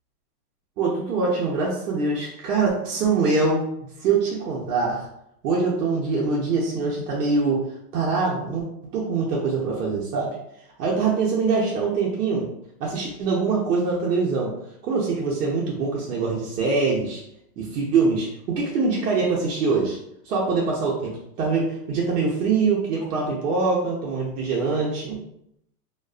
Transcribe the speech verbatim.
Pô, tudo ótimo, graças a Deus. Cara, Samuel, se eu te contar, hoje eu tô um dia, meu dia assim, hoje tá meio parado, não tô com muita coisa pra fazer, sabe? Aí eu tava pensando em gastar um tempinho assistindo alguma coisa na televisão. Como eu sei que você é muito bom com esse negócio de séries e filmes, o que que tu me indicaria pra assistir hoje? Só pra poder passar o tempo. Tá meio- o dia tá meio frio, queria comprar uma pipoca, tomar um refrigerante.